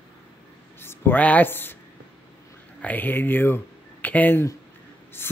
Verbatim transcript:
Sprass, I hear you. Ken